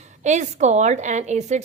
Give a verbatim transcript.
is called an acid